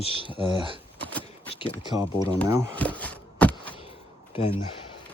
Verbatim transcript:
Uh, just get the cardboard on now. Then